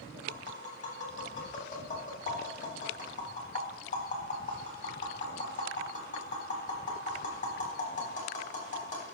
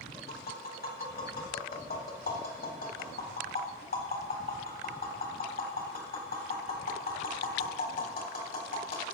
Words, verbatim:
(no speech)